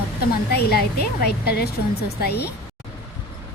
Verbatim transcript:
మొత్తం అంతా ఇలా అయితే వైట్ కలర్ స్టోన్స్ వస్తాయి.